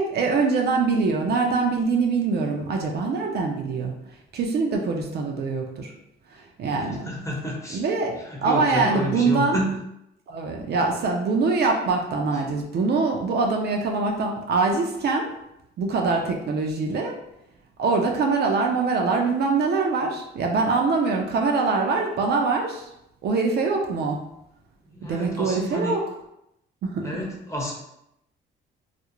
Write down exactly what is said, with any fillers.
E, önceden biliyor. Nereden bildiğini bilmiyorum. Acaba nereden biliyor? Kesinlikle polis tanıdığı yoktur. Yani ve ama Yok yani canım bir şey yok. bundan evet, ya sen bunu yapmaktan aciz, bunu bu adamı yakalamaktan acizken bu kadar teknolojiyle orada kameralar, mameralar bilmem neler var. Ya ben anlamıyorum. Kameralar var, bana var. O herife yok mu? Demek Evet ki o asıl herife hani yok. evet asıl